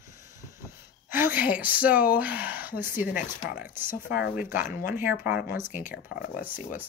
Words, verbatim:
Okay, so let's see the next product. So far, we've gotten one hair product, one skincare product. Let's see what's